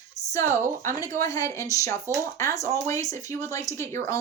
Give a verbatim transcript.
So I'm going to go ahead and shuffle. As always, if you would like to get your own